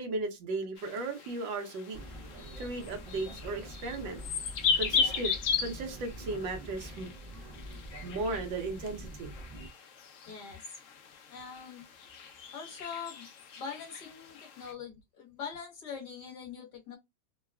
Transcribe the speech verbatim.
minutes daily for or a few hours a week to read updates or experiment. Consistent, consistency matters more than intensity. Yes. Um, also, balancing technology, balance learning and a new techno